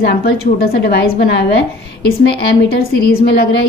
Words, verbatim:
Example छोटा सा device बनाया हुआ है, इसमें एमीटर सीरीज में लग रहा है।